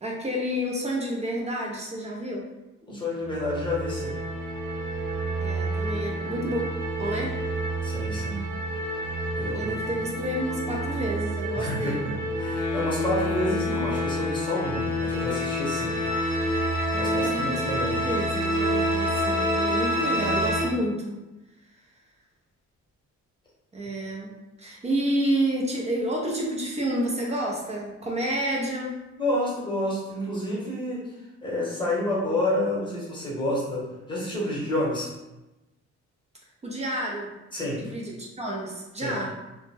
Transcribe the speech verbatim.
Aquele O Sonho de Liberdade, você já viu? O Sonho de Liberdade já vi, sim. É, também é muito bom, né? Sim, sim. Eu Eu. devo ter visto ele umas quatro vezes, eu gosto dele. É umas quatro vezes, não, acho que eu só vi só uma, mas eu já assisti sim. Mas gosto muito também. Beleza, não, assim, ele é muito legal, eu gosto muito. É. E ti- outro tipo de filme você gosta? Comédia? Gosto, gosto. Inclusive, é, saiu agora, não sei se você gosta. Já assistiu Bridget Jones? O Diário de Sim, Bridget Jones? sim. Já.